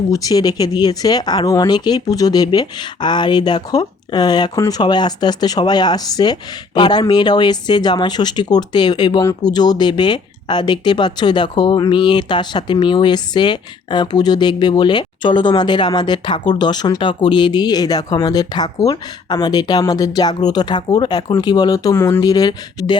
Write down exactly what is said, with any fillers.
গুছিয়ে রেখে দিয়েছে, আরও অনেকেই পুজো দেবে। আর এই দেখো এখন সবাই আস্তে আস্তে সবাই আসছে, পাড়ার মেয়েরাও এসছে জামাই ষষ্ঠী করতে এবং পুজোও দেবে। দেখতে পাচ্ছ দেখো মেয়ে তার সাথে মেয়েও এসছে পুজো দেখবে বলে। চলো তোমাদের আমাদের ঠাকুর দর্শনটা করিয়ে দিই। এই দেখো আমাদের ঠাকুর, আমাদের এটা আমাদের জাগ্রত ঠাকুর। এখন কি বলো তো মন্দিরের